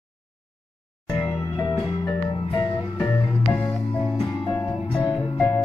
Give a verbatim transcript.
(no speech)